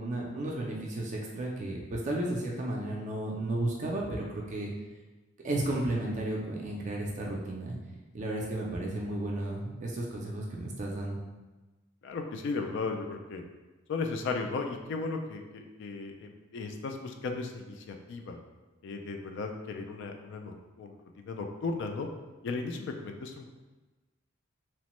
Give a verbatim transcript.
Una unos beneficios extra que, pues, tal vez, de cierta manera no no buscaba, pero creo que es complementario en crear esta rutina, y la verdad es que me parece muy bueno estos consejos que me estás dando. Claro que sí, de verdad, yo creo que son necesarios, ¿no? Y qué bueno que que que, eh, estás buscando esa iniciativa, eh, de verdad querer una una no o rutina nocturna, ¿no? Y al inicio me comentaste un